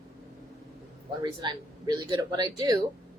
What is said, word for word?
one reason I'm really good at what I do